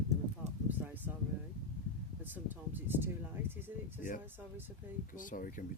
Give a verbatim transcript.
and I'm so sorry. And sometimes it's too late, isn't it, to yep. say sorry to people? Sorry can be